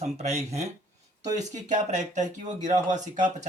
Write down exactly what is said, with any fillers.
संप्रायिक हैं, तो इसकी क्या प्रायिकता है कि वो गिरा हुआ सिक्का